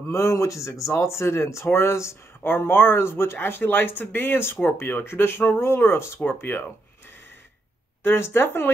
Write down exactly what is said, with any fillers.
Moon, which is exalted in Taurus, or Mars, which actually likes to be in Scorpio, traditional ruler of Scorpio. There's definitely